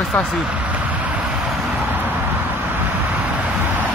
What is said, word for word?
Prestasi.